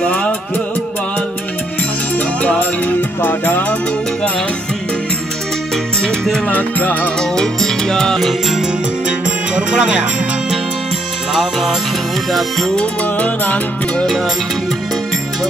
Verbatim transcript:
Kembali, kembali padamu kasih, setelah kau tiada. Baru pulang ya? Lama sudah ku menanti, menanti